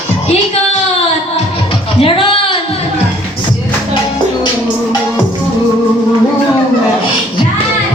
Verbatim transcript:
Ikot! Jeron! Yan!